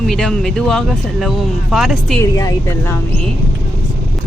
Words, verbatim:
இடம் மெதுவாக செல்லவும் ஃபாரஸ்ட் ஏரியா இதெல்லாமே